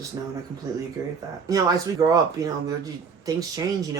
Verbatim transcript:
Just know, and I completely agree with that. You know, as we grow up, you know, things change, you know.